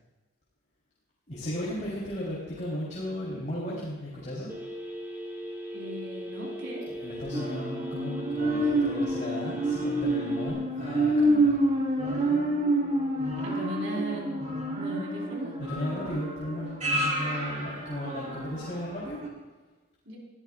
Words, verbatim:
Y sé que por ejemplo hay gente que practica mucho el mall walking, ¿has escuchado eso? Eh, no, ¿qué? En Estados Unidos como gente de tercera edad se junta en el mall a caminar. ¿A caminar? ¿Bueno, de qué forma? De caminar rápido, por el mall. Como la competencia de caminar rápido.